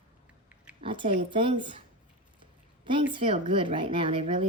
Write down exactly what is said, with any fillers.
I tell you, things, things feel good right now. They really